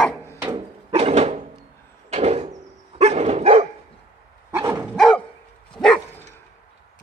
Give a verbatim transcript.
(no speech)